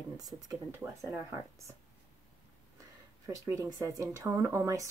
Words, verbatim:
guidance that's given to us in our hearts. First reading says, "Intone, O my